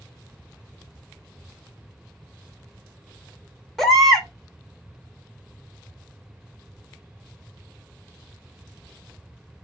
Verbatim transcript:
(no speech)